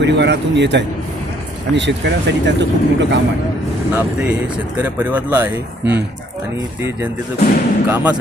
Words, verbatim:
परिवारातून येत आहेत आणि शेतकऱ्यांसाठी त्यांचं खूप मोठं काम आहे. नामते हे शेतकऱ्या परिवारातलं आहे आणि ते जनतेचं खूप कामाचं